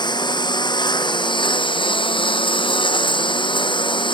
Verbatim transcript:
(no speech)